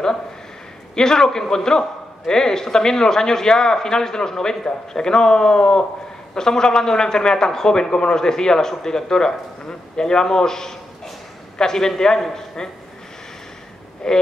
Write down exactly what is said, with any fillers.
¿verdad? Y eso es lo que encontró, ¿eh? Esto también en los años ya finales de los noventa, o sea que no, no estamos hablando de una enfermedad tan joven como nos decía la subdirectora, ¿eh? Ya llevamos casi veinte años, ¿eh?